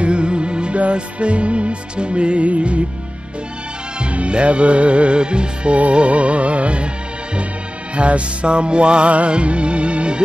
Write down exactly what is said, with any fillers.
You does things to me never before has someone